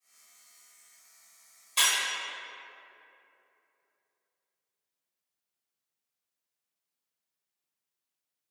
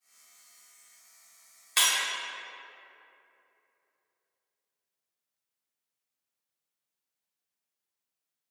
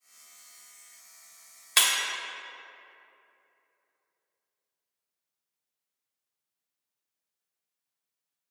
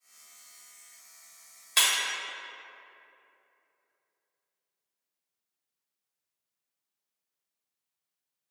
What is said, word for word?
(no speech)